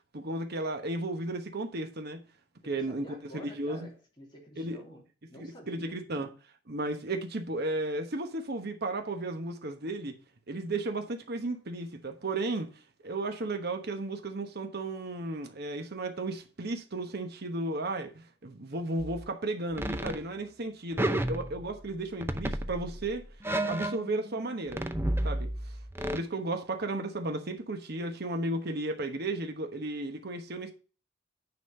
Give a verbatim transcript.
por conta que ela é envolvida nesse contexto, né? Porque em contexto agora, religioso, cara, ele, ele é cristão. Mas é que, tipo, é, se você for ouvir, parar pra ouvir as músicas dele, eles deixam bastante coisa implícita. Porém, eu acho legal que as músicas não são tão... É, isso não é tão explícito no sentido... Ah, vou, vou, vou ficar pregando aqui, sabe? Não é nesse sentido. Eu, eu gosto que eles deixam implícito pra você absorver a sua maneira, sabe? Por isso que eu gosto pra caramba dessa banda. Sempre curti. Eu tinha um amigo que ele ia pra igreja, ele, ele, ele conheceu nesse